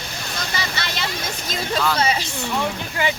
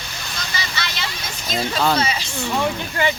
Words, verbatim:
So that I am with you the first. Oh, the great